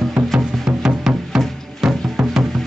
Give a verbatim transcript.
(no speech)